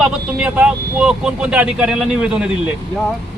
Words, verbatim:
बाबत तुम्ही आता कोणकोणत्या अधिकाऱ्यांना निवेदन दिले? या